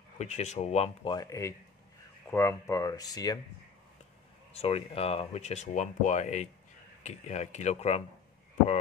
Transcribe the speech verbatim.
which is one point eight gram per cm. Sorry, uh, which is one point eight uh, kilogram per